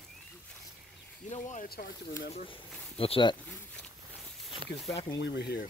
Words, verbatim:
You know why it's hard to remember? What's that? Because back when we were here,